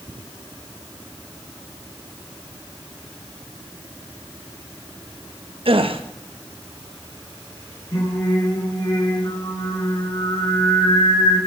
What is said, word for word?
(no speech)